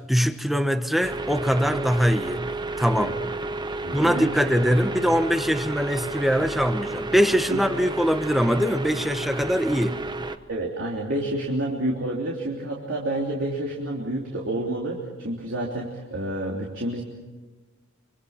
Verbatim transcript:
düşük kilometre o kadar daha iyi. Tamam. Buna dikkat ederim. Bir de on beş yaşından eski bir araç almayacağım. beş yaşından büyük olabilir ama değil mi? beş yaşa kadar iyi. Evet, aynen. beş yaşından büyük olabilir. Çünkü hatta bence beş yaşından büyük de olmalı. Çünkü zaten e, bütçemiz